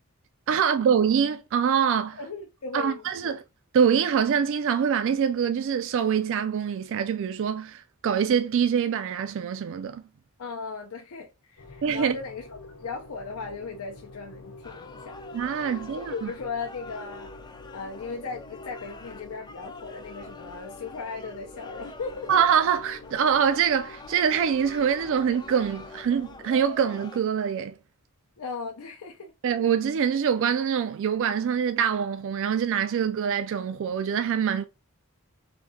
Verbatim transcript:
啊，抖音啊啊，对，但是抖音好像经常会把那些歌就是稍微加工一下，就比如说搞一些 D J 版呀什么什么的。嗯，对。然后有哪个首歌比较火的话，就会再去专门听一下。啊，这样比如说那个，呃，因为在在北美这边儿比较火的那个什么 Super Idol 的笑容。啊啊啊！哦哦，这个这个它已经成为那种很梗、很很有梗的歌了耶。哦，对。对，我之前就是有关注那种油管上那些大网红，然后就拿这个歌来整活，我觉得还蛮